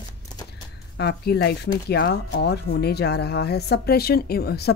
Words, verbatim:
आपकी लाइफ में क्या और होने जा रहा है। सप्रेशन